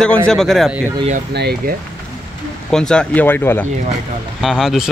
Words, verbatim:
कौन से बकरे आपके? ये अपना एक है। कौन सा? ये वाइट वाला? ये वाइट वाला। हाँ हाँ दूसरा